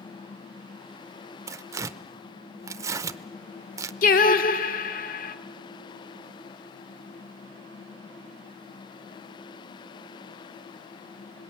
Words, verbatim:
(no speech)